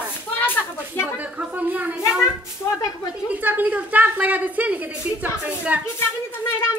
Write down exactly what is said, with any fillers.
तोरा देखबो देखबो नहीं आने तो देखबो की चटनी तो चाट लगा दे छे ने के देखी चटनी की चटनी तो नहीं